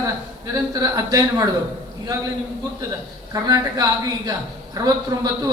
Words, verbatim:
ನಿರಂತರ ಅಧ್ಯಯನ ಮಾಡಬೇಕು. ಈಗಾಗಲೇ ನಿಮ್ಗೆ ಗೊತ್ತದ, ಕರ್ನಾಟಕ ಆಗಿ ಈಗ ಅರವತ್ತೊಂಬತ್ತು